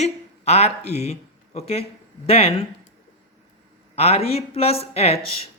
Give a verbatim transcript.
R E, okay, then R E plus H